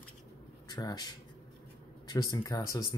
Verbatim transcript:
Trash. Tristan Casas.